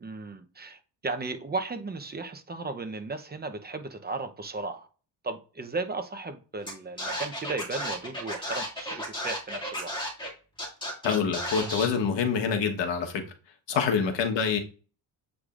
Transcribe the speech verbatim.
إمم. يعني واحد من السياح استغرب إن الناس هنا بتحب تتعرّف بسرعة. طب إزاي بقى صاحب ال المكان كده يبان ودود ويحترم خصوصية السائح في نفس الوقت؟ هاقول لك، هو التوازن مهم هنا جدًا على فكرة، صاحب المكان بقى إيه،